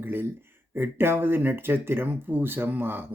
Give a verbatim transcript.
களில் எட்டாவது நட்சத்திரம் பூசம் ஆகும்.